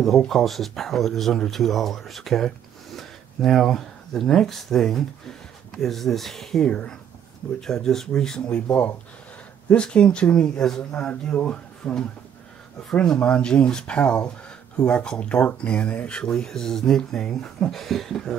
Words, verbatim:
The whole cost of this pallet is under two dollars, okay? Now, the next thing is this here, which I just recently bought. This came to me as an idea from a friend of mine, James Powell, who I call Darkman, actually, is his nickname. uh,